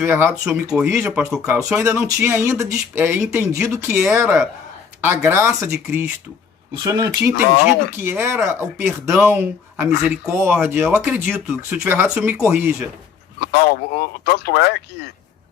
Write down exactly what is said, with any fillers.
errado, o senhor me corrija, pastor Carlos, o senhor ainda não tinha ainda é, entendido que era a graça de Cristo. O senhor não tinha entendido não. que era o perdão, a misericórdia. Eu acredito que se eu estiver errado, o senhor me corrija. Não, tanto é que